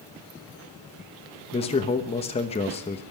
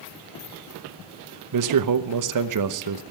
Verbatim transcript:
Mister Hope must have justice.